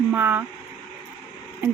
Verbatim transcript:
মা